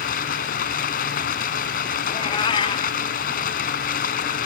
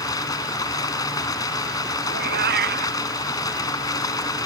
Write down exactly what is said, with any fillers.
(no speech)